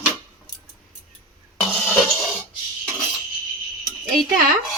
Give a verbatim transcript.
এইটা